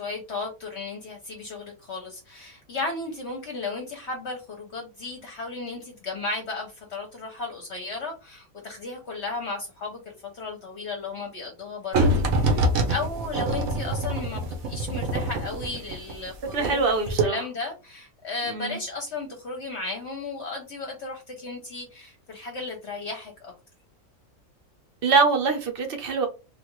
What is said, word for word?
شوية توتر إن أنتِ هتسيبي شغلِك خالص. يعني أنتِ ممكن لو أنتِ حابة الخروجات دي تحاولي إن أنتِ تجمّعي بقى بفترات الراحة القصيرة، وتاخديها كلها مع صحابِك الفترة الطويلة اللي هُم بيقضّوها برّه دي. أو لو أنتِ أصلًا ما بتبقيش مرتاحة أوي فكرة للخروج حلوة أوي والكلام بصراحة. ده، آآ إمم. بلاش أصلًا تخرجي معاهم، وقضّي وقت راحتِك أنتِ في الحاجة اللي تريّحِك أكتر. لا والله فكرتِك حلوة